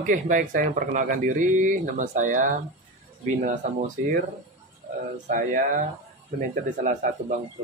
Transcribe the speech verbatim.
Oke, baik, saya memperkenalkan diri. Nama saya Bina Samosir. Uh, saya manajer di salah satu bank